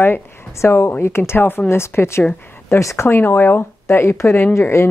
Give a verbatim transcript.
Right? So you can tell from this picture, there's clean oil that you put in your in